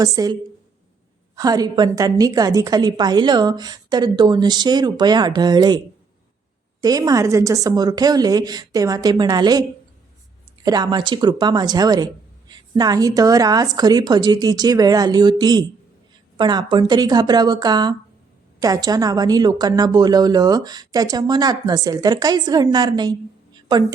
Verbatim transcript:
असेल. हरिपंतांनी गादीखाली पाहिलं तर दोनशे रुपये आढळले. ते महाराजांच्या समोर ठेवले तेव्हा ते म्हणाले, रामाची कृपा माझ्यावर आहे, नाही तर आज खरी फजितीची वेळ आली होती. पण आपण तरी घाबरावं का? त्याच्या नावाने लोकांना बोलवलं, त्याच्या मनात नसेल तर काहीच घडणार नाही. पण